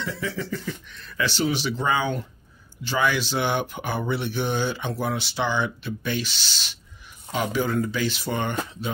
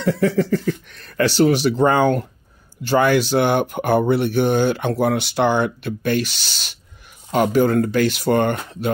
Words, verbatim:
As soon as the ground dries up uh, really good, I'm going to start the base, uh, building the base for the